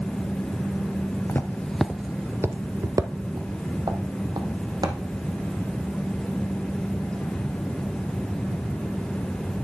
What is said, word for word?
(no speech)